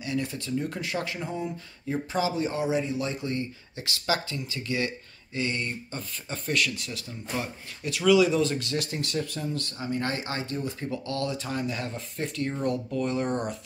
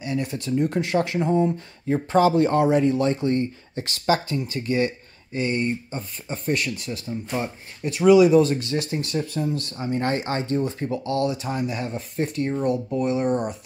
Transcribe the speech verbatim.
And if it's a new construction home, you're probably already likely expecting to get a, a efficient system. But it's really those existing systems. I mean, I, I deal with people all the time that have a fifty-year-old boiler or a